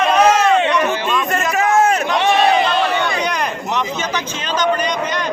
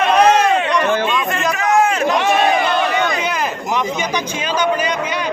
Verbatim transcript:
Mafia ਤਾਂ ਛੀਆਂ ਦਾ ਬਣਿਆ ਪਿਆ।